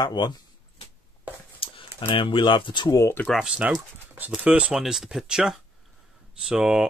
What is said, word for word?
that one. And then we'll have the two autographs now. So the first one is the picture. So